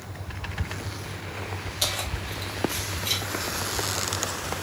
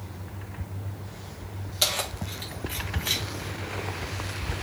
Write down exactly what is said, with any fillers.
(no speech)